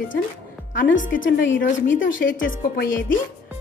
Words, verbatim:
kitchen Anu's కిచెన్లో ఈరోజు మీతో షేర్ చేసుకోపోయేది